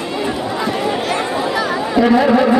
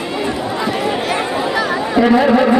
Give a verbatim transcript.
इधर